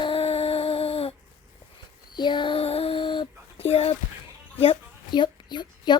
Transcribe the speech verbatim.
Yep, yep, yep, yep, yep, yep.